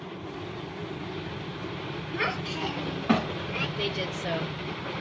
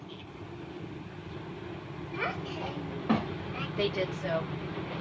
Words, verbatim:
They did so.